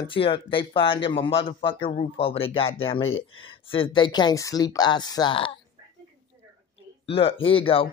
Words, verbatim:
until they find them a motherfucking roof over their goddamn head. Since they can't sleep outside. Look, here you go.